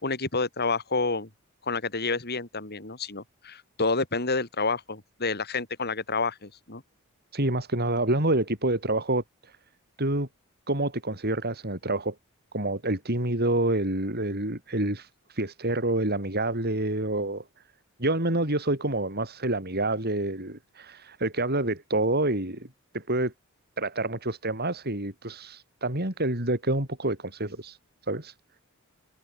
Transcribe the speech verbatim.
un equipo de trabajo con la que te lleves bien también, ¿no? Sino todo depende del trabajo, de la gente con la que trabajes, ¿no? Sí, más que nada, hablando del equipo de trabajo, ¿tú cómo te consideras en el trabajo? ¿Como el tímido, el, el, el fiestero, el amigable? O... Yo al menos yo soy como más el amigable, el, el que habla de todo y te puede tratar muchos temas y pues también que le queda un poco de consejos, ¿sabes?